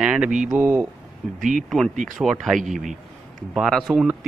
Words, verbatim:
and Vivo V twenty एक सौ अठाई G B बारह सौ उनतीस